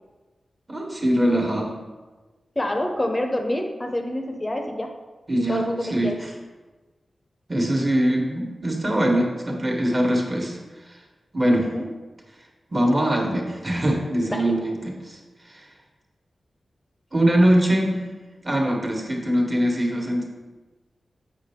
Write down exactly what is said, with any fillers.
Ah, sí, relajado. Claro, comer, dormir, hacer mis necesidades y ya. Y Todo el ya, mundo me sí. quiere. Eso sí, está buena esa, pre- esa respuesta. Bueno, Ujú. vamos a darle, dicen los Dale. mexicanos. Una noche. Ah, no, pero es que tú no tienes hijos. ent-